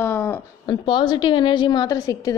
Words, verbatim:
ಒಂದು positive energy ಮಾತ್ರ ಸಿಗ್ತಿದೆ